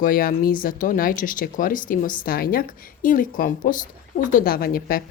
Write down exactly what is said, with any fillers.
koja mi za to najčešće koristimo stajnjak ili kompost uz dodavanje pepela